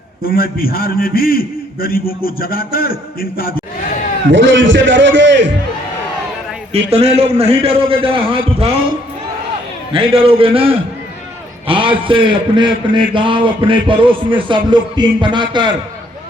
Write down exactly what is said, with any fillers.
तो मैं बिहार में भी गरीबों को जगाकर इनका बोलो, इनसे डरोगे? इतने लोग नहीं डरोगे? जरा हाथ उठाओ, नहीं डरोगे ना? आज से अपने अपने गांव, अपने पड़ोस में सब लोग टीम बनाकर